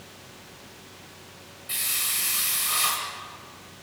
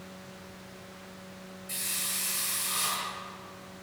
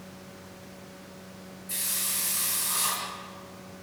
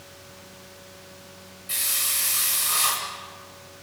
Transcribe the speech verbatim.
(no speech)